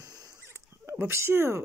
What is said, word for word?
Вообще,